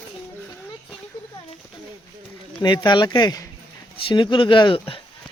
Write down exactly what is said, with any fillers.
నీ తలకాయ చినుకులు కాదు,